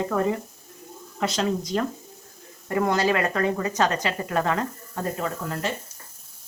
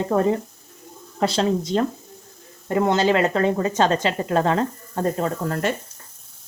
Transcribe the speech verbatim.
ഒരു കഷ്ണം ഇഞ്ചിയും ഒരു മൂന്നല്ലി വെളുത്തുള്ളിയും കൂടി ചതച്ചെടുത്തിട്ടുള്ളതാണ്, അതിട്ട് കൊടുക്കുന്നുണ്ട്.